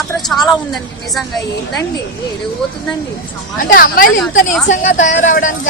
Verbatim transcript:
పాత్ర చాలా ఉందండి నిజంగా. ఏంటండి ఏడిపోతుందండి అంటే అమ్మాయిలు ఇంత నీచంగా తయారవడానికి